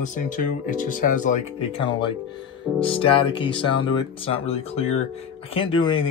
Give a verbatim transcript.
listening to. It just has like a kind of like staticky sound to it. It's not really clear. I can't do anything